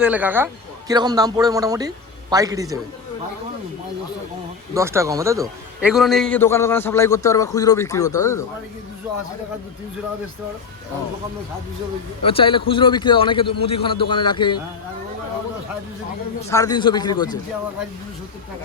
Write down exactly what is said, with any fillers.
গেলে কাকা কিরকম দাম পড়বে মোটামুটি পাইকারি হিসেবে? দশ টাকা কম, তাই তো? এগুলো নিয়ে গিয়ে দোকানে দোকানে সাপ্লাই করতে পারবে, খুচরো বিক্রি করতে হবে, তাই তো? এবার চাইলে খুচরো বিক্রি, অনেকে মুদিখানার দোকানে রাখে সাড়ে তিনশো বিক্রি করছে।